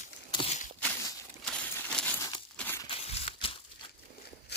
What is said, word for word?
(no speech)